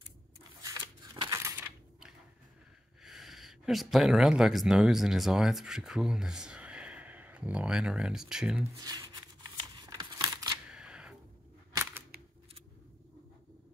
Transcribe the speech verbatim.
They're just playing around like his nose and his eye. It's pretty cool. And there's a line around his chin.